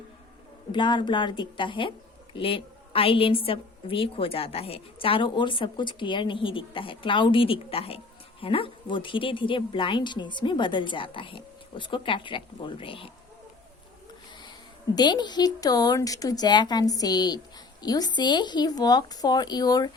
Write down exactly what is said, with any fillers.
Blur blur दिखता है, ले, आई लेंस जब वीक हो जाता है, चारों ओर सब कुछ क्लियर नहीं दिखता है, क्लाउडी दिखता है है ना, वो धीरे धीरे ब्लाइंडनेस में बदल जाता है, उसको कैटरैक्ट बोल रहे हैं। Then he turned to Jack and said, "You say he walked for your